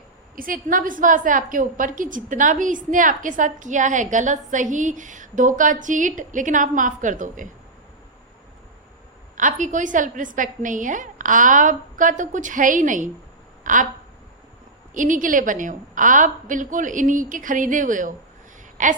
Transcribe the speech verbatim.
इसे इतना विश्वास है आपके ऊपर कि जितना भी इसने आपके साथ किया है, गलत सही, धोखा, चीट, लेकिन आप माफ़ कर दोगे। आपकी कोई सेल्फ रिस्पेक्ट नहीं है, आपका तो कुछ है ही नहीं, आप इन्हीं के लिए बने हो, आप बिल्कुल इन्हीं के खरीदे हुए हो।